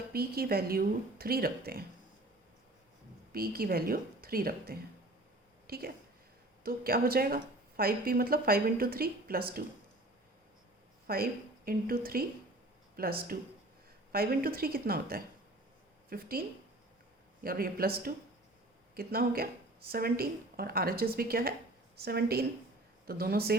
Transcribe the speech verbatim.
P की value three रखते हैं, पी की वैल्यू थ्री रखते हैं, ठीक है। तो क्या हो जाएगा, फाइव पी मतलब five into three plus two, five into three plus two, five into three कितना होता है फिफ्टीन और ये प्लस टू कितना हो गया सेवनटीन, और आर एच एस भी क्या है सेवनटीन, तो दोनों सेम